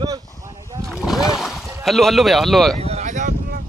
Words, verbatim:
Hello hello भैया hello.